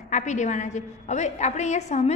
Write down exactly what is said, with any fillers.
આપી દેવાના છે। હવે આપણે અહીંયા સામે